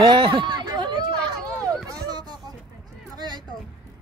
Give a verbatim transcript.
Eh.